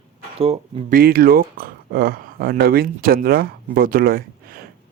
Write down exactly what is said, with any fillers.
तो बीड लोक नवीन चंद्रा बदोलय।